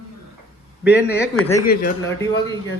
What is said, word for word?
બે ને એકવી થઈ ગઈ છે એટલે અઢી વાગી ગયા